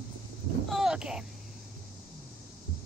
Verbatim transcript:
Okay.